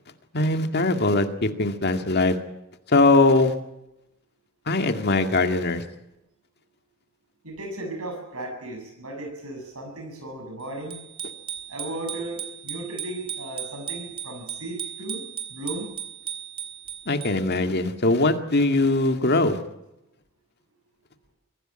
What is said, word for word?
I'm terrible at keeping plants alive. So I admire gardeners. It takes a bit of practice, but it's uh, something so rewarding about uh, nurturing uh, something from seed to bloom. I can imagine. So what do you grow?